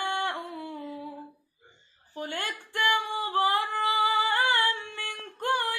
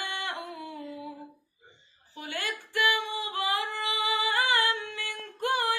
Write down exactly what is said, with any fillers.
خلقت